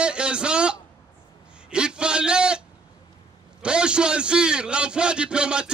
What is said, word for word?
il fallait donc choisir la voie diplomatique.